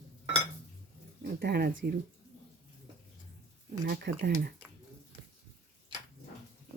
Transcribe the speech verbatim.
ધાણા જીરું, આખા ધાણા.